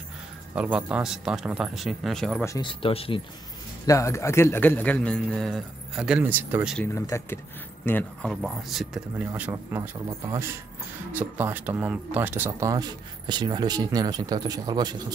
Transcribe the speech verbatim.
أربعتاش ستاش تمنتاش عشرين اثنين وعشرين أربعة وعشرين ستة وعشرين. لا اقل اقل اقل من اقل من ستة وعشرين انا متاكد. اثنين أربعة ستة ثمانية عشرة اثناش أربعتاش ستاش ثمنتاش تسعتاش عشرين واحد وعشرين اثنين وعشرين ثلاثة وعشرين أربعة وعشرين